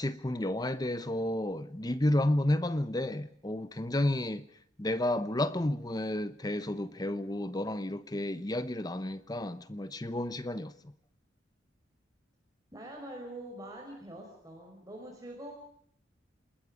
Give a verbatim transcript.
같이 본 영화에 대해서 리뷰를 한번 해봤는데, 어, 굉장히 내가 몰랐던 부분에 대해서도 배우고 너랑 이렇게 이야기를 나누니까 정말 즐거운 시간이었어. 나야말로 많이 배웠어. 너무 즐겁,